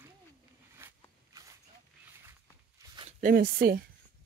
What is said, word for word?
Let me see.